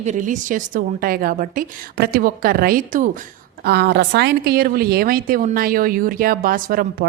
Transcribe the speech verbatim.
ఇవి రిలీజ్ చేస్తూ ఉంటాయి. కాబట్టి ప్రతి ఒక్క రైతు రసాయనిక ఎరువులు ఏవైతే ఉన్నాయో యూరియా, భాస్వరం,